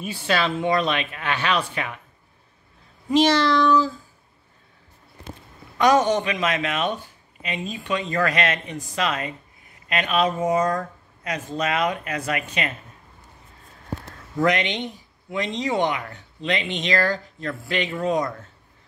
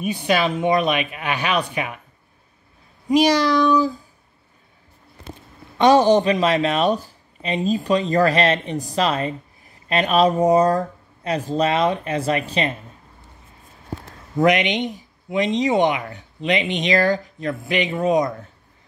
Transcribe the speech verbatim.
You sound more like a house cat. Meow. I'll open my mouth, and you put your head inside, and I'll roar as loud as I can. Ready? When you are. Let me hear your big roar.